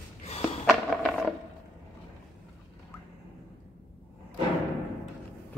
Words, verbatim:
(no speech)